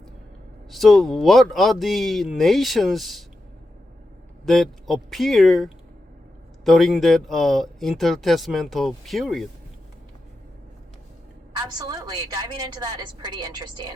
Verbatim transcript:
So what are the nations that appear during that uh, intertestamental period? Absolutely. Diving into that is pretty interesting.